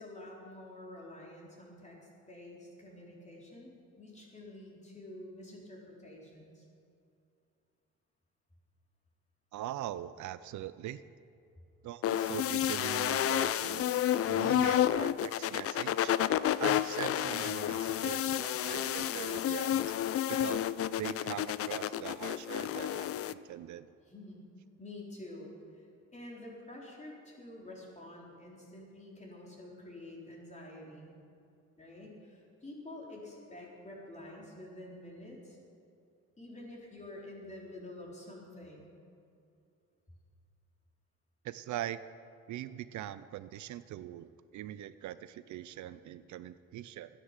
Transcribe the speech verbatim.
a lot more reliance on text-based communication, which can lead to misinterpretations. Oh, absolutely. Don't don't usually acknowledge a text message. I've sent someone messages that misread because they come across uh, harsher than intended. Me too. And the pressure to respond instantly can also create anxiety, right? People expect replies within minutes, even if you're in the middle of something. It's like we've become conditioned to immediate gratification in communication.